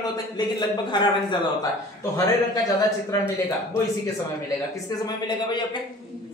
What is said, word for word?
होते हैं, लेकिन लगभग हरा रंग ज्यादा होता है, तो हरे रंग का ज्यादा चित्रण मिलेगा वो इसी के समय मिलेगा। किसके समय मिलेगा भाई? आपके